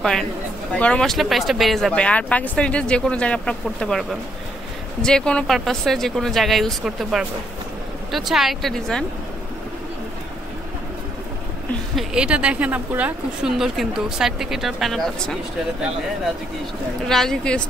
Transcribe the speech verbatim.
পারেন, গরম মশলা প্রাইসটা বেড়ে যাবে। আর পাকিস্তানি ড্রেস যে কোনো জায়গায় আপনারা পরতে পারবেন, যে কোনো পারপাসে যে কোনো জায়গায় ইউজ করতে পারবেন। এটা হচ্ছে আরেকটা ডিজাইন, এটা দেখেন আপুরা খুব সুন্দর, কিন্তু সাইড থেকে এটার প্যানেল পাচ্ছেন রাজকীয় স্টাইল।